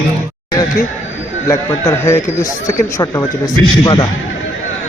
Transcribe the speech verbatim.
কি black panther হয়ে কিন্তু সেকেন্ড শট নামাচ্ছেন সিবাদা।